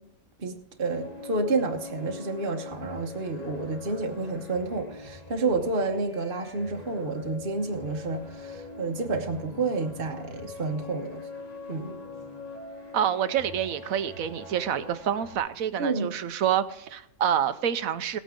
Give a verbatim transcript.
比呃坐电脑前的时间比较长，然后所以我的肩颈会很酸痛。但是我做了那个拉伸之后，我的肩颈就是呃基本上不会再酸痛了。嗯。哦，我这里边也可以给你介绍一个方法，这个呢、嗯、就是说，呃，非常适